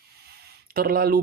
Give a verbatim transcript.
terlalu